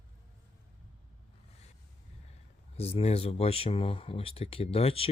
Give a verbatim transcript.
Знизу бачимо ось такий датчик.